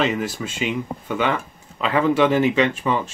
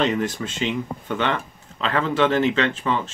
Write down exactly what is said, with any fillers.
in this machine for that. I haven't done any benchmarks